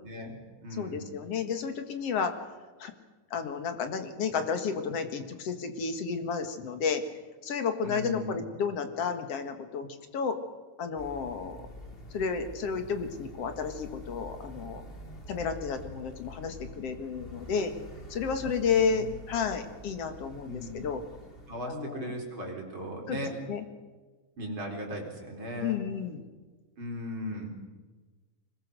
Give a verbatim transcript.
ね。うそうですよん。ね。で、そういう時には、あの、なんか、何何か新しいことないって直接的に過ぎるますので、そういえばこうの間のこれっん。てどうなった？みたいなことを聞くと、あの、それそれを糸口にこう新しいことをあの、ためらってた友達も話してくれるので、それはそれで、はい、いいなと思うんですけうん。ど、合わせてくれあのる人がいるとそうですね、ね。みんなありがたいですようんね。うん。うーん。